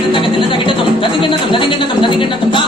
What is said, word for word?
தகதின தகிடதும் ததிகினதும் ததிகினதும் ததிகினதும்